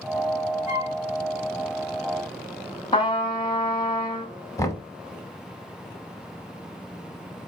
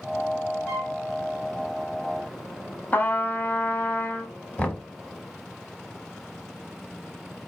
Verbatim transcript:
(no speech)